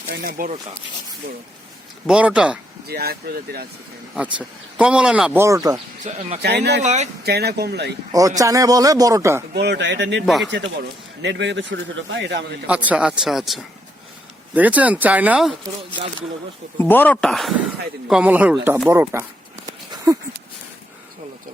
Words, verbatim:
না বড়টা বড় বড়টা জি আর প্রজাতির আছে আচ্ছা কমলা না বড়টা চায়না চায়না কমলাই ও চায়না বলে বড়টা বড়টা এটা নেট ব্যাগের চেয়ে বড় নেট ব্যাগে তো ছোট ছোট পায় এটা আমাদের আচ্ছা আচ্ছা আচ্ছা দেখেছেন চায়না বড়টা কমলার উল্টা বড়টা